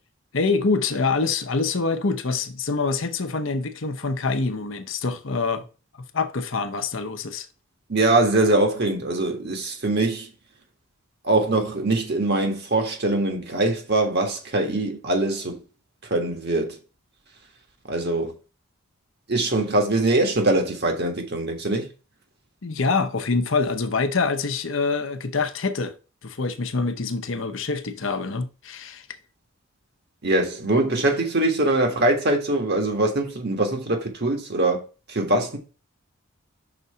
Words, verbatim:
Hey, gut, ja, alles, alles soweit gut. Was, sag mal, was hältst du von der Entwicklung von K I im Moment? Ist doch äh, abgefahren, was da los ist. Ja, sehr, sehr aufregend. Also ist für mich auch noch nicht in meinen Vorstellungen greifbar, was K I alles so können wird. Also ist schon krass. Wir sind ja jetzt schon relativ weit in der Entwicklung, denkst du nicht? Ja, auf jeden Fall. Also weiter, als ich äh, gedacht hätte, bevor ich mich mal mit diesem Thema beschäftigt habe, ne? Yes. Womit beschäftigst du dich so in deiner Freizeit so? Also was nimmst du, was nutzt du da für Tools oder für was?